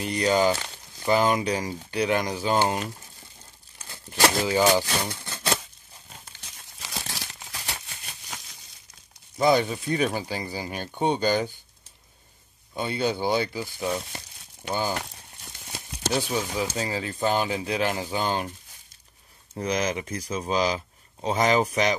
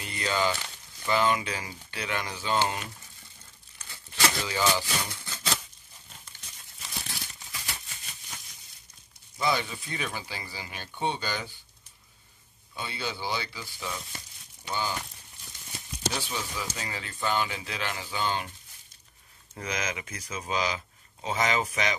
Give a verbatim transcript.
he uh, found and did on his own, which is really awesome. Wow, there's a few different things in here. Cool, guys. Oh, you guys will like this stuff. Wow. This was the thing that he found and did on his own. That had a piece of uh, Ohio fat